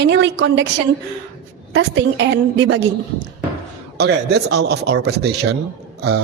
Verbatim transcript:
manually conduction, testing, and debugging. Okay, that's all of our presentation. Uh,